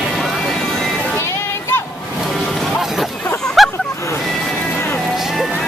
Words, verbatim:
And go!